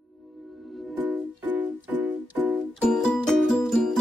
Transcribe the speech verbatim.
(no speech)